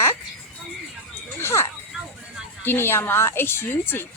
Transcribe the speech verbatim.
Hi. Guinea H U G